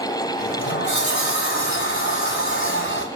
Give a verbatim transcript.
(no speech)